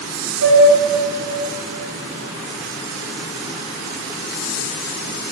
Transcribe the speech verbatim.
(no speech)